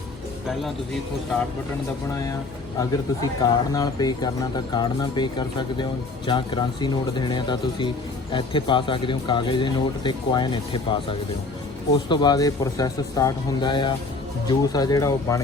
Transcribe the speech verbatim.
ਪਹਿਲਾਂ ਤੁਸੀਂ ਇੱਥੋਂ ਸਟਾਰਟ ਬਟਨ ਦੱਬਣਾ ਆ। ਅਗਰ ਤੁਸੀਂ ਕਾਰਡ ਨਾਲ ਪੇ ਕਰਨਾ ਤਾਂ ਕਾਰਡ ਨਾਲ ਪੇ ਕਰ ਸਕਦੇ ਹੋ, ਜਾਂ ਕਰੰਸੀ ਨੋਟ ਦੇਣੇ ਆ ਤਾਂ ਤੁਸੀਂ ਇੱਥੇ ਪਾ ਸਕਦੇ ਹੋ, ਕਾਗਜ਼ ਦੇ ਨੋਟ ਤੇ ਕੋਇਨ ਇੱਥੇ ਪਾ ਸਕਦੇ ਹੋ। ਉਸ ਤੋਂ ਬਾਅਦ ਇਹ ਪ੍ਰੋਸੈਸ ਸਟਾਰਟ ਹੁੰਦਾ ਆ। ਜੂਸ ਆ ਜਿਹੜਾ ਉਹ ਬਣ